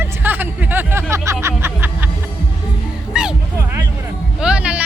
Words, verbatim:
จันเออนั่นละ